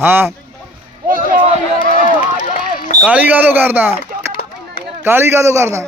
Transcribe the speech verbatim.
ਹਾਂ ਕਾਲੀ ਕਾਹਦੋਂ ਕਰਦਾ ਕਾਲੀ ਕਾਹਦੋਂ ਕਰਦਾ